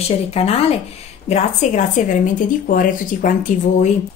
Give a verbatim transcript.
il canale. Grazie, grazie veramente di cuore a tutti quanti voi.